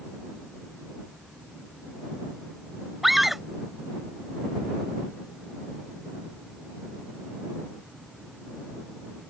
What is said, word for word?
(no speech)